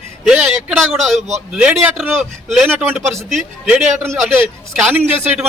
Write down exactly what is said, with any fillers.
ఏ ఎక్కడా కూడా రేడియేటర్ లేనటువంటి పరిస్థితి, రేడియేటర్ అంటే స్కానింగ్ చేసేటువంటి